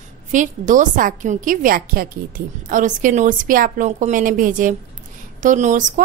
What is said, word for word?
फिर दो साखियों की व्याख्या की थी और उसके नोट्स भी आप लोगों को मैंने भेजे। तो नोट्स को